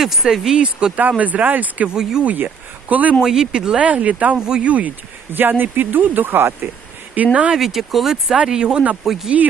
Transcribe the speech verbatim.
Все військо там ізраїльське воює, коли мої підлеглі там воюють, я не піду до хати. І навіть коли цар його напоїв,